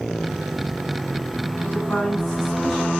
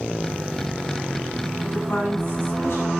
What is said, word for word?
Divine suspicion.